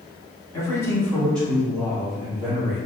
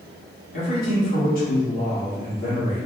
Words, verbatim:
Everything for which we love and venerate